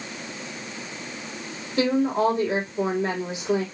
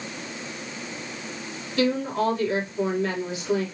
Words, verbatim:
Soon all the Earthborn men were slain.